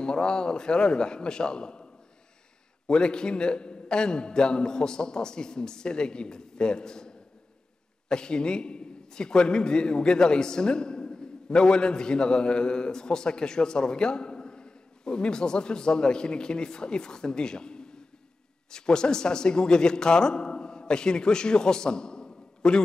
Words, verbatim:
المرأة الخير ربح ما شاء الله. ولكن أندى نخص طاسي تمثالاكي بالذات أكيني في كل ميم وكذا غيسنن ما ولا ذينا تخصها كشوية صرفكا ميم صار في الظل كيني كيني يفختن ديجا سبوسان ساعة سيقول كذي قارن أكيني كواش يخصن